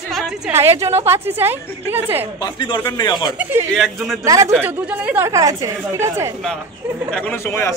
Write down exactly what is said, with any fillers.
ভাইয়ের জন্য পাত্রী চাই, ঠিক আছে? পাত্রী দরকার নেই আমার, এই একজনের জন্য। দাদা দুজনেরই দরকার আছে, ঠিক আছে? না, এখনো সময় আছে।